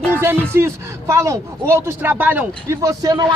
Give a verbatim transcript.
Os M Cs falam, outros trabalham e você não